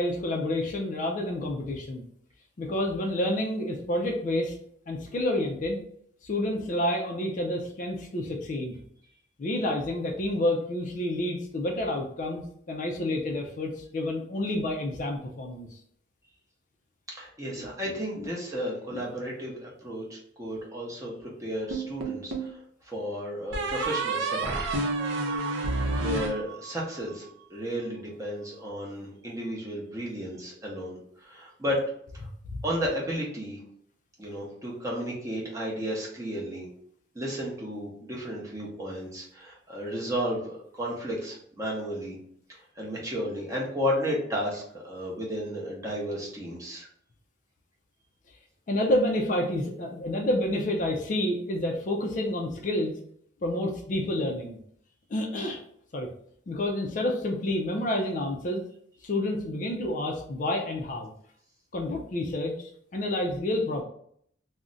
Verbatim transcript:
collaboration rather than competition. Because when learning is project based and skill oriented, students rely on each other's strengths to succeed, realizing that teamwork usually leads to better outcomes than isolated efforts driven only by exam performance. Yes, I think this uh, collaborative approach could also prepare students for uh, professional settings where success rarely depends on individual brilliance alone, but on the ability, you know, to communicate ideas clearly, listen to different viewpoints, uh, resolve conflicts manually and maturely, and coordinate tasks uh, within uh, diverse teams. Another benefit is uh, another benefit I see is that focusing on skills promotes deeper learning. Sorry, because instead of simply memorizing answers, students begin to ask why and how, conduct research, analyze real problems